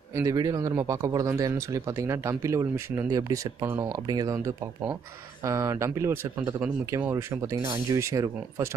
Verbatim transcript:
இந்த வீடியோவில் வந்து நம்ம பார்க்க போகிறது வந்து என்ன சொல்லி பார்த்தீங்கன்னா டம்பி லெவல் மிஷின் வந்து எப்படி செட் பண்ணணும் அப்படிங்கிறத வந்து பார்ப்போம். டம்பி லெவல் செட் பண்ணுறதுக்கு வந்து முக்கியமாக ஒரு விஷயம் பார்த்திங்கன்னா அஞ்சு விஷயம் இருக்கும். ஃபஸ்ட்